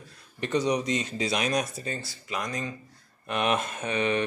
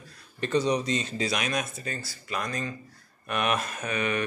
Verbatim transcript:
because of the design aesthetics, planning, uh, uh,